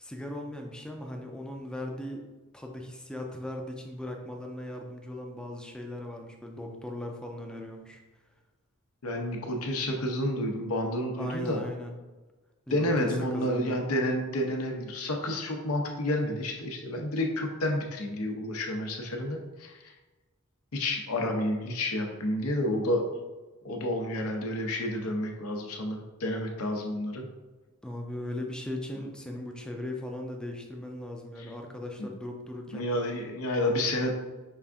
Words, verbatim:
sigara olmayan bir şey ama hani onun verdiği tadı, hissiyatı verdiği için bırakmalarına yardımcı olan bazı şeyler varmış. Böyle doktorlar falan öneriyormuş. Yani nikotin sakızını duydum, bandını duydum Aynen da aynen. Nikotin denemedim onları. sakızı. Yani dene, denenebilir. Sakız çok mantıklı gelmedi işte. İşte ben direkt kökten bitireyim diye uğraşıyorum her seferinde. Hiç aramayayım, hiç şey yapmayayım diye de o da o da olmuyor herhalde. Öyle bir şeyde dönmek lazım sanırım. Denemek lazım onları. Abi öyle bir şey için senin bu çevreyi falan da değiştirmen lazım. Yani arkadaşlar durup dururken Ya, yani bir sene